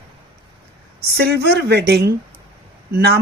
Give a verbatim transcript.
Silver Wedding, Nam